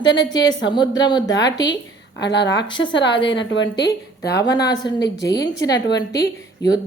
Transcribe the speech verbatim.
వంతెనచే సముద్రము దాటి అలా రాక్షసరాజైనటువంటి రావణాసురుని జయించినటువంటి యుద్ధ